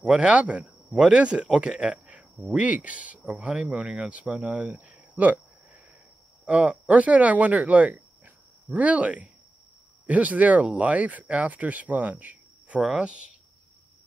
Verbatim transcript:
What happened? What is it? Okay, uh, weeks of honeymooning on Spun Island. Look, uh, Earthman and I wondered, like, really? Is there life after Sponge for us?